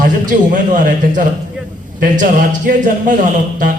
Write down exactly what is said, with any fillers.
भाजपचे उमेदवार आहेत, त्यांचा त्यांचा राजकीय जन्म झाला होता.